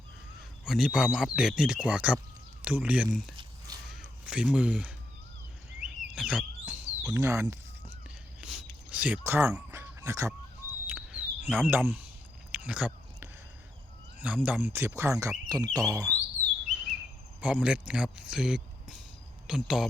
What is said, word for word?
วันนี้พามาอัปเดตนี่ดีกว่าครับทุเรียนฝีมือนะครับผลงานเสียบข้างนะครับน้ำดำนะครับน้ำดำเสียบข้างกับต้นตอเพาะเมล็ดครับซื้อต้นตอ